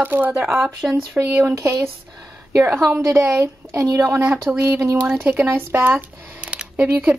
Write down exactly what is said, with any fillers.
couple other options for you in case you're at home today and you don't want to have to leave and you want to take a nice bath. Maybe you could